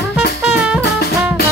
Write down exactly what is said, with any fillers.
(no speech)